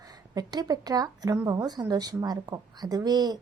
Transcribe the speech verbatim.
வெற்றி பெற்றால் ரொம்பவும் சந்தோஷமாக இருக்கும். அதுவே